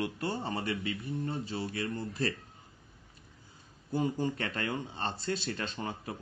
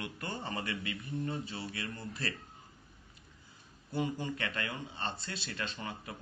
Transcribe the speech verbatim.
তো আমাদের বিভিন্ন যৌগের মধ্যে কোন কোন ক্যাটায়ন আছে সেটা শনাক্ত